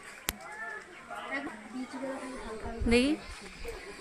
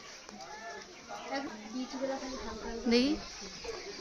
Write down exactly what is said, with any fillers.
দেখি